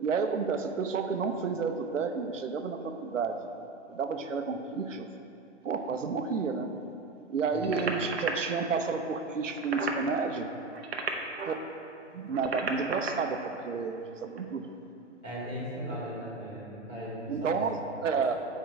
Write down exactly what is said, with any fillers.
E aí acontece, o pessoal que não fez eletrotécnica, chegava na faculdade, dava de cara com Kirchhoff, pô, quase morria, né? E aí eles já tinham passado por Kirchhoff no ensino médio, nada muito engraçado, porque já sabe tudo. É, tem esse lado também. Então, é...